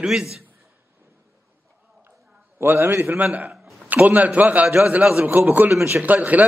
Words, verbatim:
الوز والأمير في المنع. قلنا الاتفاق على جواز الأخذ بكل من شقي الخلاف